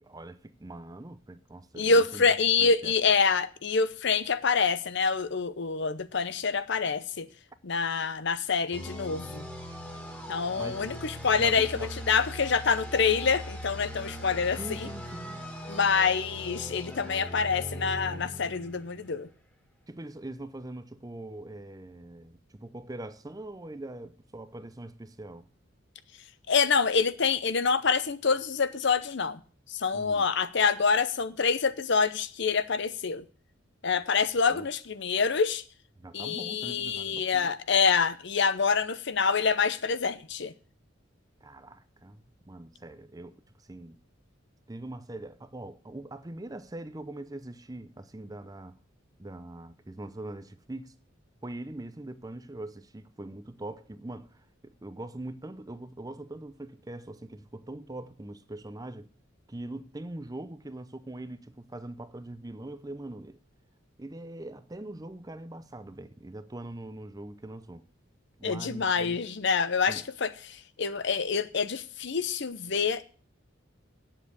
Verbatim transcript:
Olha, fica- mano, nossa, E o, muito Fra e, e, é, e o Frank aparece, né? O, o, o The Punisher aparece na, na série de novo. Então, Mas, o único spoiler aí que eu vou te dar, porque já tá no trailer, então não é tão spoiler assim. Mas ele também aparece na, na série do Demolidor. tipo, eles eles estão fazendo, tipo, é, tipo, cooperação ou ele é só aparição especial? É, não, ele tem, ele não aparece em todos os episódios, não. São, ó, Uhum. até agora são três episódios que ele apareceu. É, aparece logo Pô, nos primeiros já tá bom, três episódios e bastante. é, e agora no final ele é mais presente. Caraca, mano, sério, eu, tipo assim, teve uma série, ó, o- a primeira série que eu comecei a assistir, assim, da, da, da- que eles lançaram na Netflix, foi ele mesmo, The Punisher, eu assisti, que foi muito top, que, mano, eu, eu gosto muito tanto, eu, go- eu gosto tanto do Frank Castle, assim, que ele ficou tão top como esse personagem, que ele- tem um jogo que lançou com ele, tipo, fazendo papel de vilão, e eu falei, mano, ele é, até no jogo o cara é embaçado, velho, ele atuando no, no jogo que lançou. É Mas, aí, demais, né? Eu acho que foi. Eu, é, eu- é difícil ver